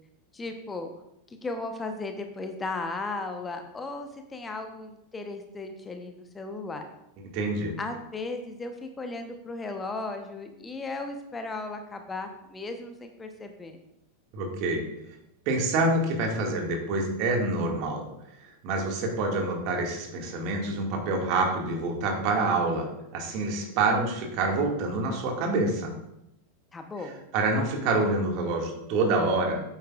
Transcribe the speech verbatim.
Tipo, o que que eu vou fazer depois da aula, ou se tem algo interessante ali no celular. Às vezes eu fico olhando para o relógio e eu espero a aula acabar, mesmo sem perceber. Pensar no que vai fazer depois é normal, mas você pode anotar esses pensamentos em um papel rápido e voltar para a aula. Assim eles param de ficar voltando na sua cabeça. Tá bom. Para não ficar olhando o relógio toda hora,